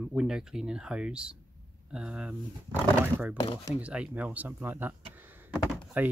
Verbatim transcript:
window cleaning hose, um, micro bore, I think it's eight mil, something like that.